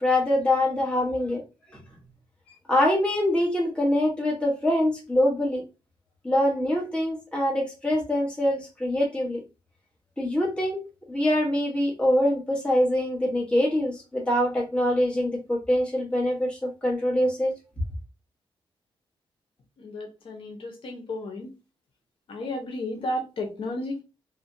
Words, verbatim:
rather than the harming it. I mean, they can connect with the friends globally, learn new things, and express themselves creatively. Do you think we are maybe overemphasizing the negatives without acknowledging the potential benefits of control usage? That's an interesting point. I agree that technology